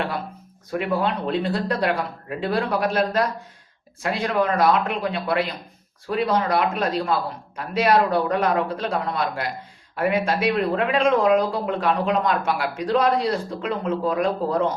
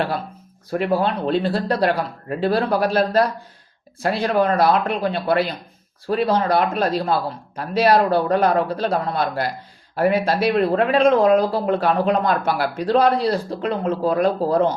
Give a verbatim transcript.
கிரகம் சூரிய பகவான் ஒளி மிகுந்த கிரகம். ரெண்டு பேரும் பக்கத்தில் இருந்தால் சனீஸ்வர பகவானோட ஆற்றல் கொஞ்சம் குறையும், சூரிய பகவானோட ஆற்றல் அதிகமாகும். தந்தையாரோட உடல் ஆரோக்கியத்தில் கவனமாக இருங்க. அதேமாதிரி தந்தை வழி உறவினர்கள் ஓரளவுக்கு உங்களுக்கு அனுகூலமாக இருப்பாங்க. பிதுரார்ஜித சொத்துக்கள் உங்களுக்கு ஓரளவுக்கு வரும்.